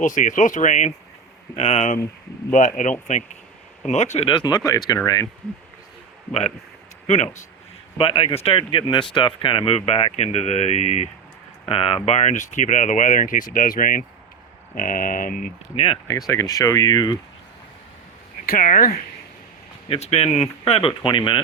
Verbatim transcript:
we'll see. It's supposed to rain, um, but I don't think, from the looks of it, it doesn't look like it's going to rain, but who knows. But I can start getting this stuff kind of moved back into the uh, barn just to keep it out of the weather in case it does rain. Um, yeah, I guess I can show you the car. It's been probably about twenty minutes.